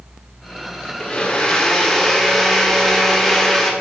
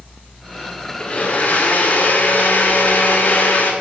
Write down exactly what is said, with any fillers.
(no speech)